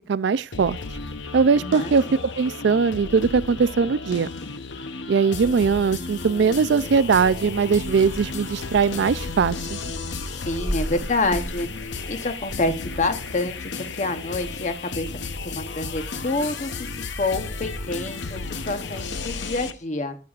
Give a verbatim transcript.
fica mais forte. Talvez porque eu fico pensando em tudo que aconteceu no dia. E aí de manhã eu sinto menos ansiedade, mas às vezes me distrai mais fácil. Sim, é verdade. Isso acontece bastante porque à noite a cabeça costuma trazer tudo que ficou pendente em situações do dia a dia.